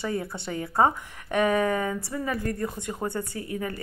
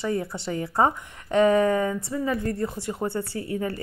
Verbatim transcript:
شيقه شيقه. أه نتمنى الفيديو خوتي خواتاتي الى